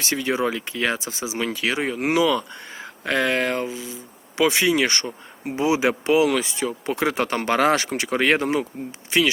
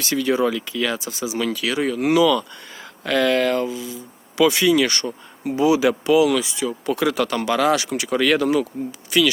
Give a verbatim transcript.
всі відеоролики, я це все змонтирую, но е, по фінішу буде повністю покрито там барашком чи кореєдом, ну, фініш